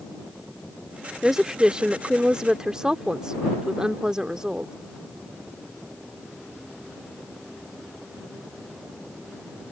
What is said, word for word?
There's a tradition that Queen Elizabeth herself once smoked, with unpleasant result.